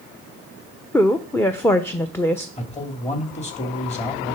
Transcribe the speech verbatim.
True, we are fortunate at least. I pulled one of the stories out.